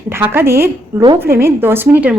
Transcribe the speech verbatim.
ঢাকা দিয়ে লো ফ্লেমে দশ মিনিটের